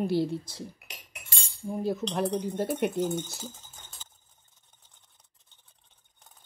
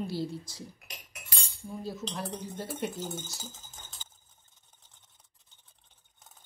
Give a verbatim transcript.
দিয়ে দিচ্ছি, নুন দিয়ে খুব ভালো করে ডিমটাকে ফেটিয়ে নিচ্ছি।